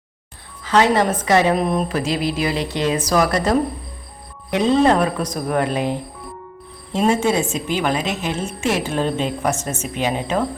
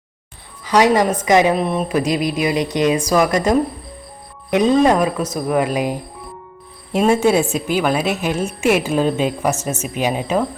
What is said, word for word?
Hi നമസ്കാരം, പുതിയ വീഡിയോയിലേക്ക് സ്വാഗതം. എല്ലാവർക്കും സുഖമല്ലേ? ഇന്നത്തെ റെസിപ്പി വളരെ ഹെൽത്തി ആയിട്ടുള്ളൊരു ബ്രേക്ക്ഫാസ്റ്റ് റെസിപ്പിയാണ് കേട്ടോ.